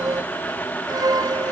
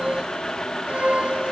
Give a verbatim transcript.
(no speech)